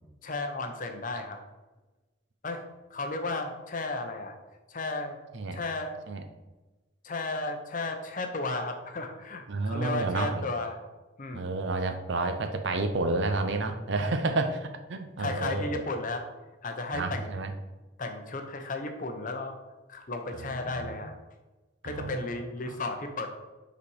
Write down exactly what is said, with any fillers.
แช่ออนเซ็นได้ครับเอ้ยเขาเรียกว่าแช่อะไรอ่ะแช่แช่แช่แช่แช่แช่แช่ตัวครับ เออ เขาเรียกว่าแช่เนาะตัวอืมเออเราจะเราก็จะไปญี่ปุ่นแล้วตอนนี้เนาะเออคล้ายๆที่ญี่ปุ่นแล้วอาจจะให้แต่งนะใช่ไหมแต่งชุดคล้ายๆญี่ปุ่นแล้วก็ลงไปแช่ได้เลยครับก็จะเป็นรีรีสอร์ทที่เปิด